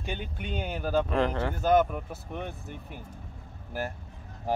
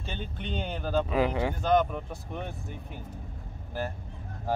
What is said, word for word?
aquele clean ainda, dá pra uhum. utilizar para outras coisas, enfim, né?